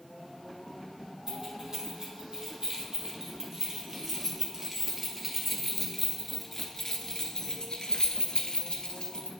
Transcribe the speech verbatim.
(no speech)